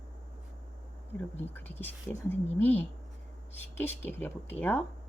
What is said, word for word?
여러분이 그리기 쉽게 선생님이 쉽게 쉽게 그려볼게요.